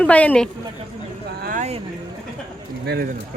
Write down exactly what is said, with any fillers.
Bayan eh.